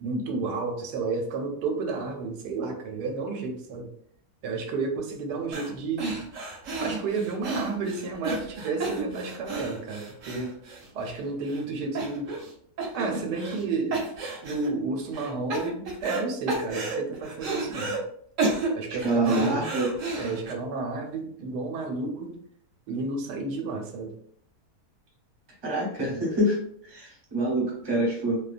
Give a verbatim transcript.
muito alto, sei lá, eu ia ficar no topo da árvore, sei lá, cara, eu ia dar um jeito, sabe? Eu acho que eu ia conseguir dar um jeito de. Acho que eu ia ver uma árvore assim, a maior que tivesse, e eu ia tentar escalar ela, cara. Porque eu acho que não tem muito jeito de. Ah, se bem que o urso marrom, é, não sei, cara, eu ia tentar fazer isso mesmo. Acho que eu ia escalar uma árvore, é, escalar uma árvore igual um maluco e não sair de lá, sabe? Caraca. Maluco, cara, tipo.